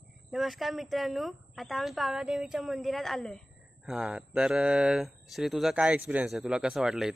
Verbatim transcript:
नमस्कार मित्रांनो, आता आम्ही पावरा देवीच्या मंदिरात आलोय। हां, तर श्री तुझा काय एक्सपिरियन्स आहे, तुला कसं वाटलं इथे?